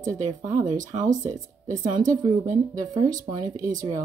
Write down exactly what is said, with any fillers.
of their fathers' houses, the sons of Reuben, the firstborn of Israel,